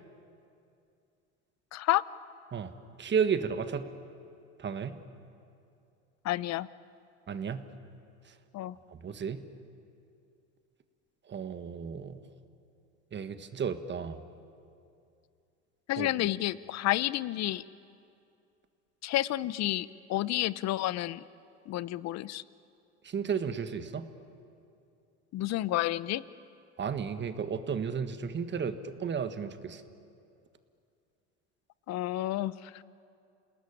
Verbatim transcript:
카? 어, 키읔이 들어가 첫 단어에? 아니야. 아니야? 어. 아, 뭐지? 어, 야, 이거 진짜 어렵다. 사실 어, 근데 이게 과일인지 채소인지 어디에 들어가는 건지 모르겠어. 힌트를 좀 줄 수 있어? 무슨 과일인지? 아니, 그러니까 어떤 음료수인지 좀 힌트를 조금이라도 주면 좋겠어. 어,